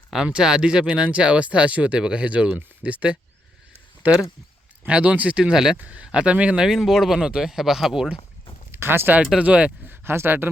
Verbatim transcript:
आमच्या आधीच्या पिनांची अवस्था अशी होते बघा, हे जळून दिसते. तर ह्या दोन सिस्टीम झाल्यात. आता मी एक नवीन बोर्ड बनवतो आहे. हे बघा हा बोर्ड, हा स्टार्टर जो आहे हा स्टार्टर